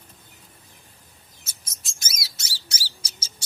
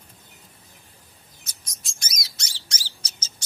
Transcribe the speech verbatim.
(no speech)